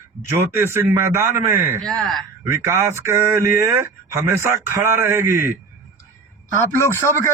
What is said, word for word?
ज्योति सिंह मैदान में विकास के लिए हमेशा खड़ा रहेगी। आप लोग सब